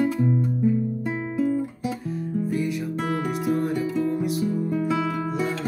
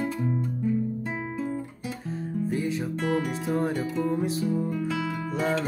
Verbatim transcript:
Veja como a história começou lá